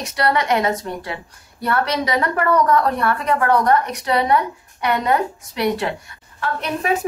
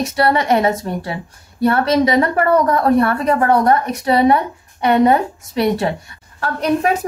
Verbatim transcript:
External anal sphincter. यहाँ पे internal पड़ा होगा और यहाँ पे क्या पड़ा होगा, एक्सटर्नल एनल स्फिंक्टर। अब इन्फेंट्स